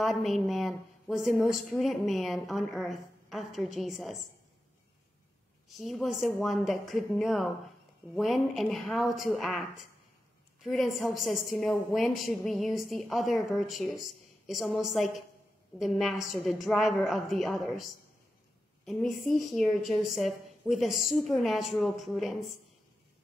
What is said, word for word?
God made man, was the most prudent man on earth after Jesus. He was the one that could know when and how to act. Prudence helps us to know when should we use the other virtues. It's almost like the master, the driver of the others. And we see here Joseph with a supernatural prudence.